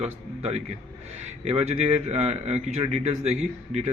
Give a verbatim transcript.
দশ তারিখে। এবার যদি এর কিছুটা ডিটেলস দেখি, ডিটেলস